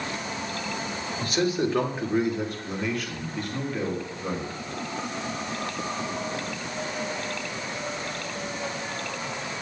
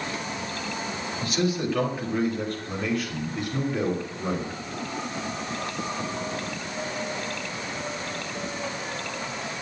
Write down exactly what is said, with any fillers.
He says that Doctor Gray's explanation is no doubt right.